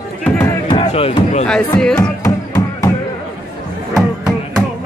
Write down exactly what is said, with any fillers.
I see it.